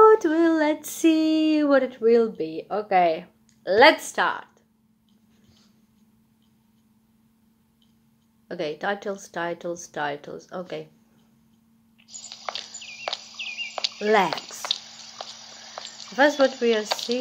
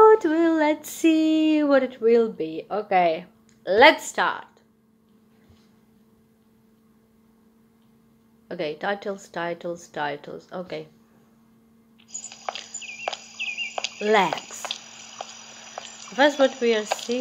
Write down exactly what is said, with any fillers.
Well, let's see what it will be. Okay, let's start. Okay, titles, titles, titles. Okay. Legs. First, what we are seeing.